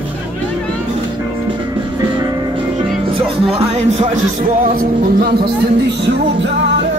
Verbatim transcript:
Doch nur ein falsches Wort und man passt in die Schublade.